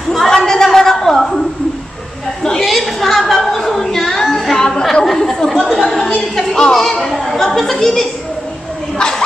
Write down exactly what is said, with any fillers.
Maganda naman ako. Hindi, mas mahaba ang uso niya. Mahaba ang uso. Ba't naman mag-inig sa gilid? Ba't sa gilid?